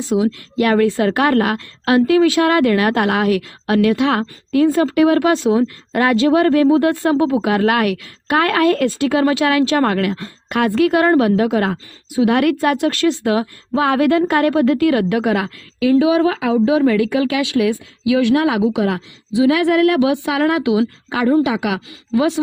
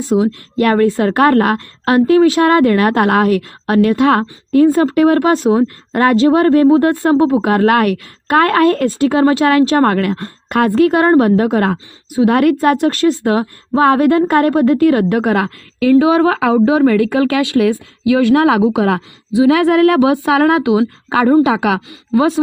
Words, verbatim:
असून यावेळी सरकारला अंतिम इशारा देण्यात आला आहे. अन्यथा तीन सप्टेंबर पासून राज्यभर बेमुदत संप पुकारला आहे. काय आहे एस टी कर्मचाऱ्यांच्या मागण्या? खाजगीकरण बंद करा, सुधारित जाचक शिस्त व आवेदन कार्यपद्धती रद्द करा, इनडोअर व आउटडोअर मेडिकल कॅशलेस योजना लागू करा, जुन्या झालेल्या बस चालनातून काढून टाका व